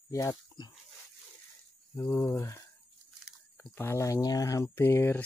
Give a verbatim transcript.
Lihat, uh, kepalanya hampir